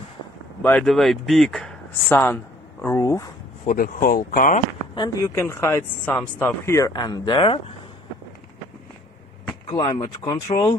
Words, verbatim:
By the way, big sun roof for the whole car, and you can hide some stuff here and there. Climate control.